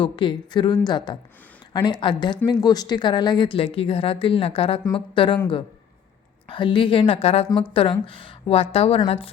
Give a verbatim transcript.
डोके फिरून जातात आणि आध्यात्मिक गोष्टी करायला घेतल्या की घरातील नकारात्मक तरंग, हल्ली हे नकारात्मक तरंग वातावरणात